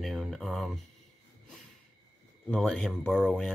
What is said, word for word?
Noon. Um, I'm gonna let him burrow in.